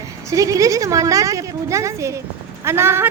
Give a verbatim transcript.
श्री कृष्ण माता के पूजन से अनाहत